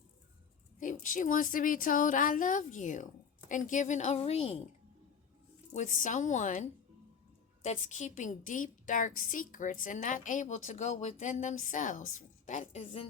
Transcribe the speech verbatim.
She wants to be told, I love you, and given a ring with someone that's keeping deep, dark secrets and not able to go within themselves. That isn't